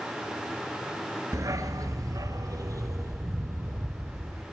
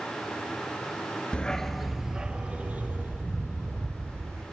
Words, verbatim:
(no speech)